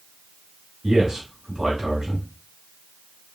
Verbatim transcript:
"Yes," replied Tarzan.